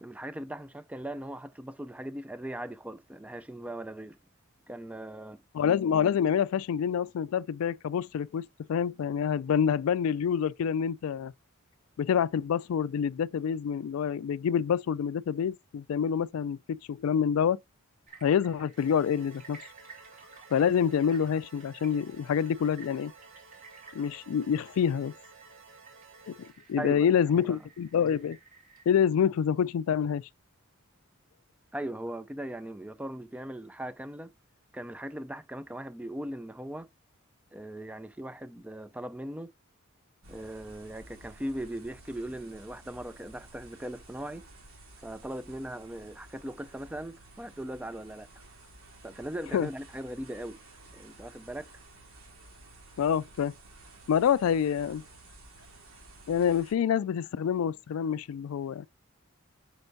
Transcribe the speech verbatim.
من الحاجات اللي بتضحك مش عارف كان، لا ان هو حاطط الباسورد والحاجات دي في اريه عادي خالص، لا هاشing بقى ولا غيره. كان آه، ما هو لازم ما هو لازم يعملها في هاشنج، لان اصلا انت بتتباع كبوست ريكوست، فاهم؟ فيعني هتبان هتبان اليوزر كده ان انت بتبعت الباسورد للداتابيز، من اللي هو بتجيب الباسورد من الداتابيز وتعمله مثلا فيتش وكلام من دوت، هيظهر في اليو ار ال ذات نفسه. فلازم تعمل له هاشنج عشان الحاجات دي كلها يعني ايه، مش يخفيها بس. يبقى ايوه ايه لازمته هو انت اه يبقى ايه لازمته اذا ما كنتش انت عامل هاشنج؟ ايوه هو كده يعني يعتبر مش بيعمل حاجه كامله. كان من الحاجات اللي بتضحك كمان، كان واحد بيقول ان هو آه، يعني في واحد آه، طلب منه آه، يعني كان كان في بي- بي- بيحكي بيقول ان واحده مره كده تحت الذكاء الاصطناعي، فطلبت منها، حكت له قصه مثلا، وقعدت تقول له ازعل ولا لا، فكان نزل بيعتمد عليه في حاجات غريبه قوي. انت واخد بالك؟ اه فاهم. ما دوت هي يعني في ناس بتستخدمه استخدام مش اللي هو يعني